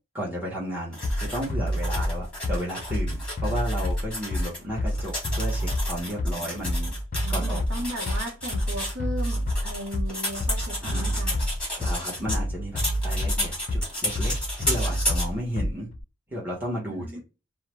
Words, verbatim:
ก่อนจะไปทำงานจะต้องเผื่อเวลาแล้วเผื่อเวลาตื่นเพราะว่าเราก็ยืนแบบหน้ากระจกเพื่อเช็คความเรียบร้อยมันก่อนออกต้องแบบว่าแต่งตัวเพิ่มอะไรนี้แล้วก็เช็คความมั่นใจครับมันอาจจะมีแบบรายละเอียดจุดเล็กๆที่เราอาจจะมองไม่เห็นที่แบบเราต้องมาดู